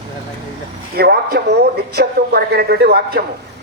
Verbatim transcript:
ఈ వాక్యము నిత్యత్వం కొరకైనటువంటి వాక్యము.